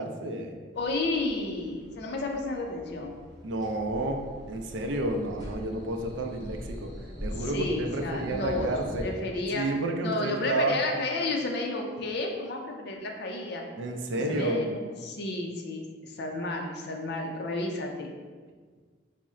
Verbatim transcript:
Hoy, si no me está prestando atención. No, en serio, no, no, yo no puedo ser tan disléxico. Le juro sí, que usted prefería no, la clase. Prefería. Sí, porque no, yo prefería estaba... la caída y usted me dijo, ¿qué? ¿Cómo vas a preferir la caída? ¿En serio? Sí, sí, estás mal, estás mal, revísate.